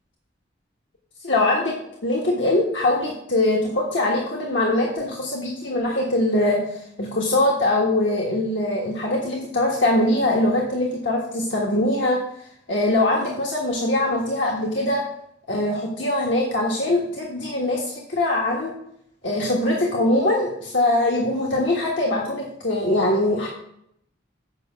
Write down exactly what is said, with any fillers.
بُصّي، لو عندِك LinkedIn حاولي ت تحطّي عليه كل المعلومات الخاصة بيكِ من ناحية ال الكورسات أو ال الحاجات اللي أنتِ بتعرفي تعمليها، اللغات اللي أنتِ بتعرفي تستخدميها، آآ لو عندِك مثلًا مشاريع عملتيها قبل كده آآ حطّيها هناك علشان تدّي للناس فكرة عن آآ خبرتِك عمومًا، فيبقوا مهتمين حتى يبعتوا لِك يعني